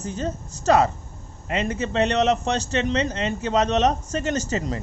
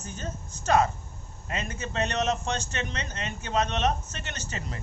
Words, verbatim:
Is a star. And के पहले वाला फर्स्ट स्टेटमेंट, एंड के बाद वाला सेकेंड स्टेटमेंट।